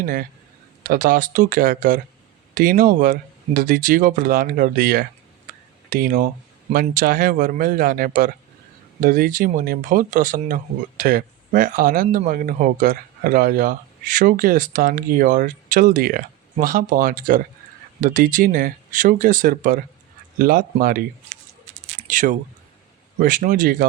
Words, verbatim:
ने तथास्तु कहकर तीनों वर दधीची को प्रदान कर दिए। तीनों मनचाहे वर मिल जाने पर दधीची मुनि बहुत प्रसन्न हुए थे। वे आनंद मग्न होकर राजा शिव के स्थान की ओर चल दिए। वहां पहुंचकर दधीची ने शिव के सिर पर लात मारी। शिव विष्णु जी का